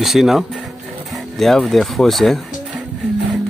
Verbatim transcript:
You see now? They have their force, eh? Mm.